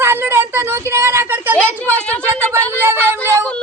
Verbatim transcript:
తల్లుడు ఎంత నూకినా కానీ అక్కడికి వెళ్ళి